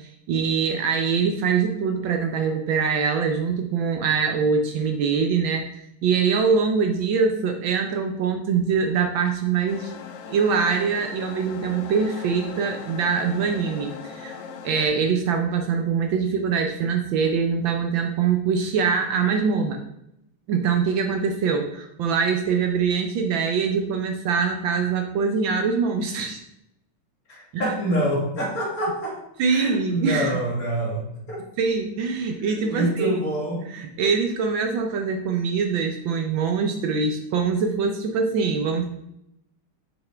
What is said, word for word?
E aí ele faz de tudo para tentar recuperar ela junto com a- o time dele, né? E aí ao longo disso entra o ponto de- da parte mais hilária e ao mesmo tempo perfeita da, do anime. É, eles estavam passando por muita dificuldade financeira e eles não estavam tendo como custear a masmorra. Então, o que que aconteceu? O Laios teve a brilhante ideia de começar, no caso, a cozinhar os monstros. Não, Sim, não, não. sim. E tipo Muito assim, bom. eles começam a fazer comidas com os monstros como se fosse tipo assim, vamos